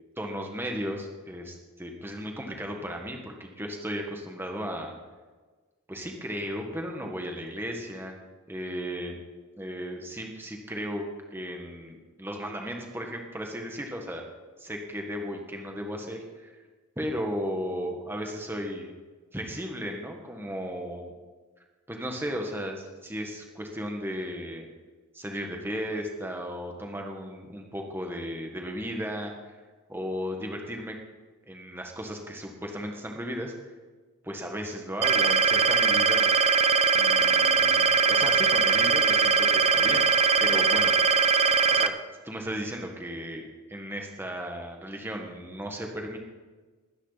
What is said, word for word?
tonos medios, este, pues es muy complicado para mí porque yo estoy acostumbrado a, pues sí creo, pero no voy a la iglesia. Eh, eh, sí, sí creo en los mandamientos, por ejemplo, por así decirlo. O sea, sé qué debo y qué no debo hacer, pero a veces soy flexible, ¿no? Como, pues no sé, o sea, si es cuestión de salir de fiesta o tomar un, un poco de, de bebida o divertirme en las cosas que supuestamente están prohibidas, pues a veces lo hago en cierta medida y, o sea, sí, con medida yo siento que está bien, pero bueno, o sea, tú me estás diciendo que en esta religión no se permite.